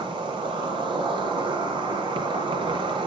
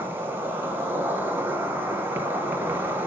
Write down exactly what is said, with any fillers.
(no speech)